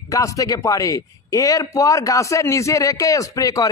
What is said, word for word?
গাছ থেকে পাড়ে, এরপর গাছের নিচে রেখে স্প্রে করে।